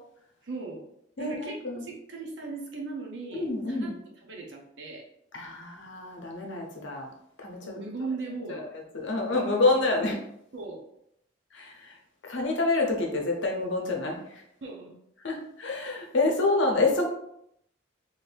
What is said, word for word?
そう。だから結構しっかりした味付けなのに、さらっうんうん。と食べれちゃって、ああ、ダメなやつだ。食べちゃう、無言食べ過ぎちゃでもう、うやつ。うんうん、無言だよね。そカニ食べるときって絶対無言じゃない？う、そう、え、そうなんだ。え、そ